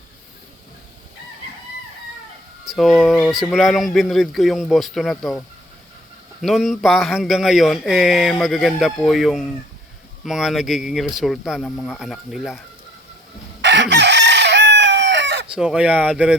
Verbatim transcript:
So, simula nung binread ko yung Boston na to, noon pa hanggang ngayon, eh magaganda po yung mga nagiging resulta ng mga anak nila. So, kaya dire